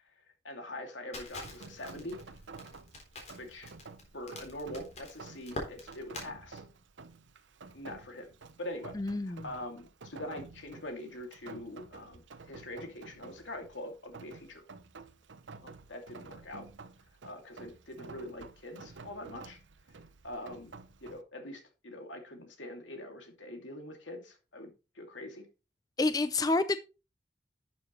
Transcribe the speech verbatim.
And the highest I ever got was a seventy, which for a normal, that's a C, it's, it would pass. Not for him. But anyway, mm. um, so then I changed my major to um, history education. I was like, all right, cool, I'll be a teacher. Well, that didn't work out because uh, I didn't really like kids all that much. Um, you know, at least, you know, I couldn't stand eight hours a day dealing with kids. I would go crazy. It, it's hard to